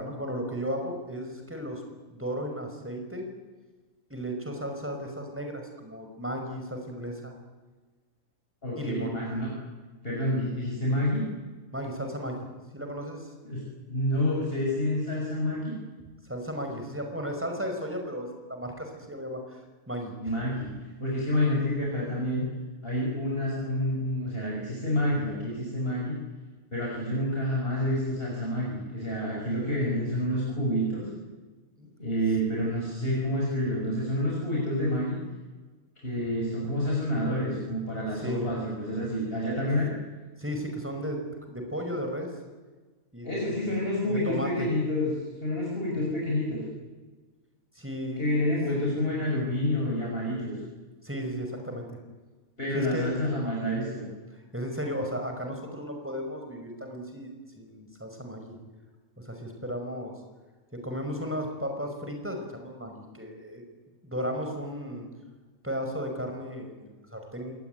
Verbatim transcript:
Bueno, lo que yo hago es que los doro en aceite y le echo salsas de esas negras, como Maggi, salsa inglesa y Okay, limón. Maggi. Perdón, ¿di- ¿dijiste Maggi? Maggi, salsa Maggi. ¿Sí la conoces? Es- No, ¿ustedes tienen salsa Maggi? Salsa Maggi. Sí, bueno, es salsa de soya, pero es- la marca sí se llama Maggi. Maggi. Porque es que imagínate que acá también hay unas, un- un- o sea, existe Maggi, aquí existe Maggi, pero aquí yo nunca jamás he visto salsa Maggi. O sea, aquí lo que venden son unos cubitos, eh, pero no sé cómo describirlo. No sé, son unos cubitos de Maggi que son como sazonadores, como para las sopas y Sí, cosas así. ¿Allá también hay? sí, sí, que son de, de pollo, de res y Eso sí, son unos de, y de cubitos tomate. pequeñitos, son unos cubitos pequeñitos que vienen Sí, envueltos como en aluminio y amarillos, sí, sí, sí, exactamente. Sí, pero es la salsa que jamás la he visto. es en serio, o sea, acá nosotros no podemos vivir también sin, sin salsa Maggi. O sea, si esperamos que comemos unas papas fritas, le echamos Maggi, que doramos un pedazo de carne en el sartén